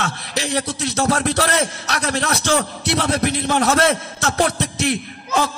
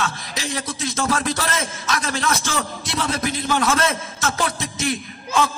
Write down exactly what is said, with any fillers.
এই একত্রিশ দফার ভিতরে আগামী রাষ্ট্র কিভাবে বিনির্মাণ হবে তা প্রত্যেকটি